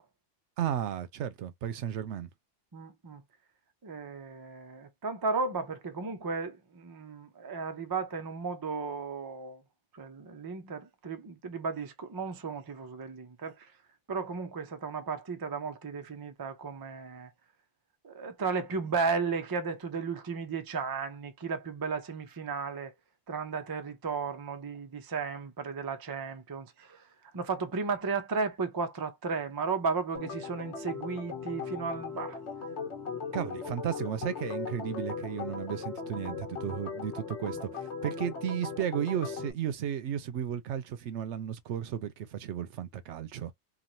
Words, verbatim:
Ah, certo, Paris Saint-Germain. Mm-mm. Eh, tanta roba perché comunque mm, è arrivata in un modo, cioè l'Inter, tri- ribadisco, non sono tifoso dell'Inter, però comunque è stata una partita da molti definita come eh, tra le più belle, chi ha detto degli ultimi dieci anni, chi la più bella semifinale tra andata e ritorno di, di sempre, della Champions. Hanno fatto prima tre a tre e poi quattro a tre, ma roba proprio che si sono inseguiti fino al... bah. Cavoli, fantastico, ma sai che è incredibile che io non abbia sentito niente di, tu- di tutto questo? Perché ti spiego, io, se- io se- io seguivo il calcio fino all'anno scorso perché facevo il fantacalcio.